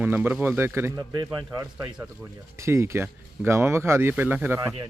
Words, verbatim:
Number ਬੋਲਦਾ ਇੱਕ ਵਾਰੀ ਨੱਬੇ ਪੰਜ ਅਠਾਹਠ ਸਤਾਈ ਸੱਤ ਬਵੰਜਾ। ਠੀਕ ਹੈ, ਗਾਵਾਂ ਵਿਖਾ ਦਈਏ ਪਹਿਲਾਂ ਫਿਰ ਆਪਾਂ।